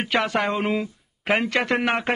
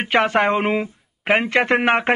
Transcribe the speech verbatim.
ብቻ ሳይሆኑ ከእንጨትና